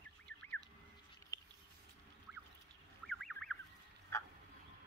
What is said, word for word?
(no speech)